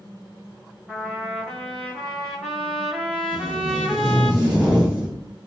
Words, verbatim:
(no speech)